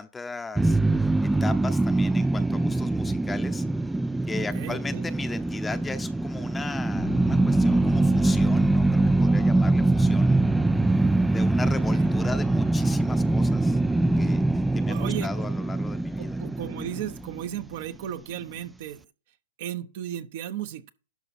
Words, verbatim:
tantas etapas también en cuanto a gustos musicales, que Okey. actualmente mi identidad ya es como una una cuestión como fusión, ¿no? Creo que podría llamarle fusión de una revoltura de muchísimas cosas que que me O han oye, gustado a lo largo de mi co vida. co como dices como dicen por ahí coloquialmente, en tu identidad musical